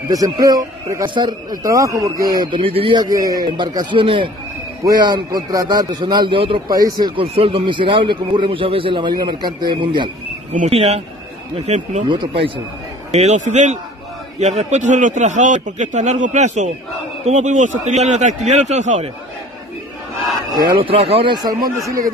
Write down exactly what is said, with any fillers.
Desempleo, precasar el trabajo porque permitiría que embarcaciones puedan contratar personal de otros países con sueldos miserables, como ocurre muchas veces en la Marina Mercante Mundial. Como China, por ejemplo. Y otros países. Eh, don Fidel, y al respecto sobre los trabajadores, porque esto a largo plazo, ¿cómo podemos sostener la tranquilidad de los trabajadores? Eh, a los trabajadores del salmón decirle que